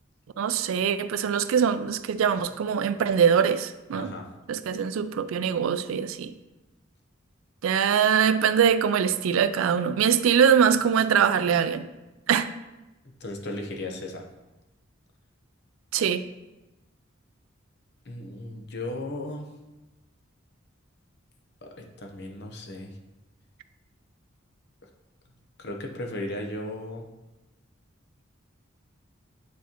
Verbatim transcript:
No sé, pues son los que son, los que llamamos como emprendedores, ¿no? Ajá. Los que hacen su propio negocio y así. Ya depende de como el estilo de cada uno. Mi estilo es más como de trabajarle a alguien. Entonces tú elegirías esa. Sí. Mm, Yo... ay, también no sé. Creo que preferiría yo